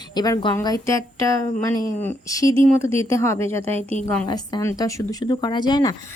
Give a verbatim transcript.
এবার গঙ্গায় তো একটা মানে সিঁড়ি মতো দিতে হবে, যথারীতি গঙ্গা স্নান তো শুধু শুধু করা যায় না,